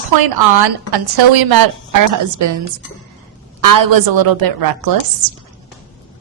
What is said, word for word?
point on, until we met our husbands, I was a little bit reckless.